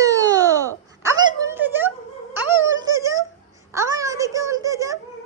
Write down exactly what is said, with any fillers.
আবার উল্টে যাও, আবার উল্টে যাও, আবার ওদিকে উল্টে যাও।